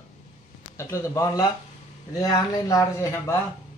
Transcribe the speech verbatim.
ఎట్లుంది బాగుందా? ఇది ఆన్లైన్లో ఆర్డర్ చేసాం బా.